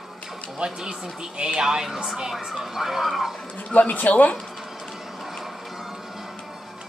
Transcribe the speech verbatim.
What do you think the A I in this game is going to do? Let me kill him?